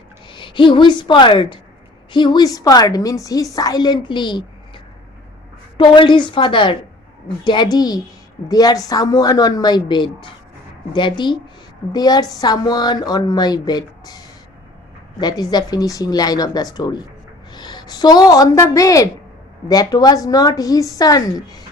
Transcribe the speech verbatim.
He whispered. He whispered means he silently told his father, Daddy, there's someone on my bed. Daddy, there's someone on my bed. That is the finishing line of the story. So on the bed, that was not his son.